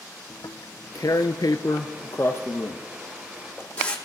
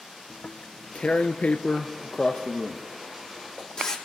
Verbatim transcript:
Carrying paper across the room.